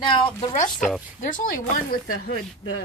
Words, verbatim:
Now, the rest stuff. Of, there's only one with the hood, the